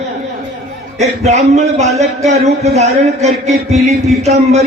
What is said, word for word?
एक ब्राह्मण बालक का रूप धारण करके पीली पीतांबर